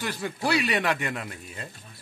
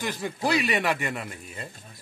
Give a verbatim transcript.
तो इसमें कोई लेना देना नहीं है।